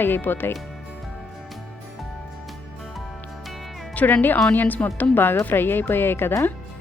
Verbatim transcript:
అయిపోతాయి. చూడండి ఆనియన్స్ మొత్తం బాగా ఫ్రై అయిపోయాయి కదా.